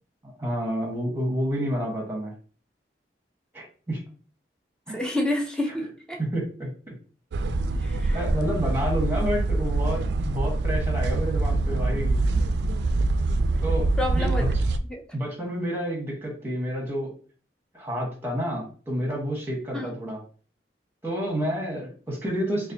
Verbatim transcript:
हाँ, वो वो वो भी नहीं बना पाता मैं। सीरियसली। यार, मतलब बना लूंगा बट बहुत बहुत प्रेशर आएगा मेरे दिमाग पे भाई। तो ये प्रॉब्लम ब- होती है। बचपन में मेरा एक दिक्कत थी, मेरा जो हाथ था ना, तो मेरा वो शेक करता हम्म। थोड़ा। तो मैं उसके लिए तो